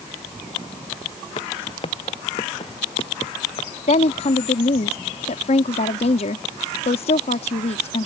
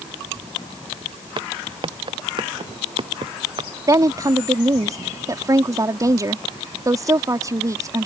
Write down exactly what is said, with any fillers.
Then had come the good news that Frank was out of danger, though still far too weak to